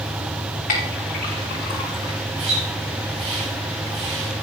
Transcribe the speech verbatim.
(no speech)